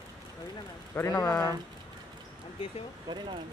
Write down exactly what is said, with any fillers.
Kareena ma'am. Kareena ma'am, हम कैसे हो? करीना मैम।